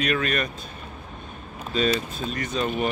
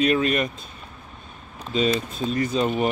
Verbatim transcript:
period that Lisa was